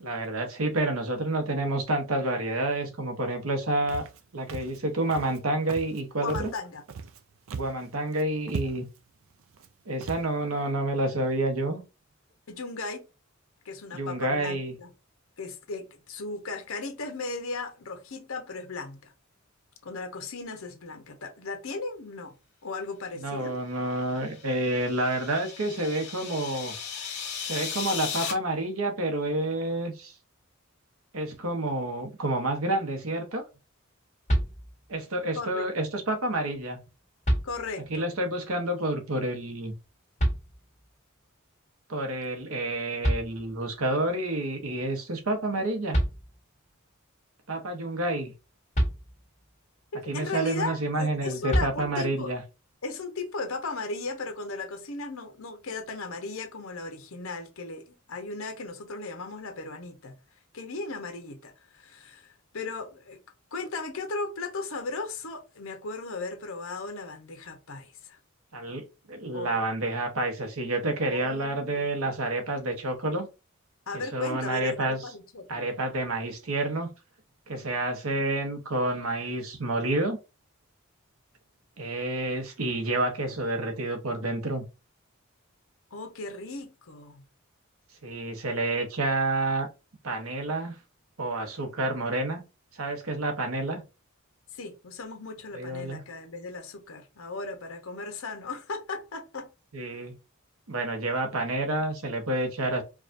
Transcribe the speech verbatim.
La verdad sí, pero nosotros no tenemos tantas variedades como por ejemplo esa, la que dijiste tú, mamantanga y, y ¿cuál otra? Guamantanga. Guamantanga y, y esa no, no, no me la sabía yo. Yungay, que es una papa Yungay, blanca, que, es, que su cascarita es media rojita, pero es blanca. Cuando la cocinas es blanca. ¿Ta- ¿La tienen? No. O algo parecido. no, no, eh, la verdad es que se ve como, se ve como la papa amarilla, pero es, es como, como más grande, ¿cierto? Esto, esto, Correcto, esto es papa amarilla. Aquí la correcto. estoy buscando por, por el, por el, el buscador y, y esto es papa amarilla, papa yungay. Aquí me En salen realidad unas eh, imágenes es de una, papa un tipo, amarilla. es un tipo de papa amarilla, pero cuando la cocinas no, no queda tan amarilla como la original, que le, hay una que nosotros le llamamos la peruanita, que es bien amarillita. Pero eh, cuéntame, ¿qué otro plato sabroso? Me acuerdo de haber probado la bandeja paisa. Al- la Oh, bandeja paisa. Sí, yo te quería hablar oh. de las arepas de chocolo, A que ver, son cuéntame las arepas de arepas, chocolo. arepas de maíz tierno que se hacen con maíz molido es, y lleva queso derretido por dentro. Oh, qué rico. Si se le echa panela o azúcar morena, ¿sabes qué es la panela? Sí, usamos mucho la ¿Oído panela hablar? acá en vez del azúcar, ahora para comer sano. Sí. Bueno, lleva panela, se le puede echar